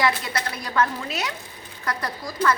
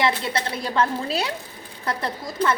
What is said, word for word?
አድርጌ ጠቅልዬ ባልሙኒየም ከተትኩት ማለት